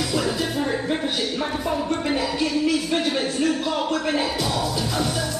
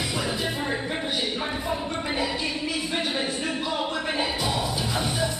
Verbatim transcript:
With a different ripping shit, microphone gripping that, getting these Benjamins, new car whipping that. I'm so